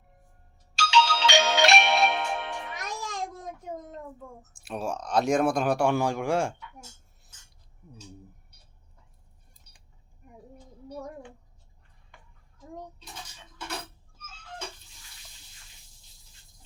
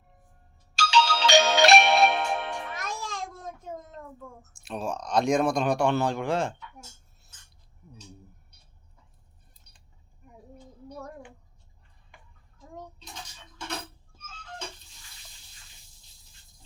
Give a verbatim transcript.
ও আলিয়ার মতন হবে তখন নামাজ পড়বে।